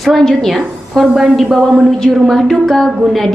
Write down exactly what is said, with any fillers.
Selanjutnya, korban dibawa menuju rumah duka guna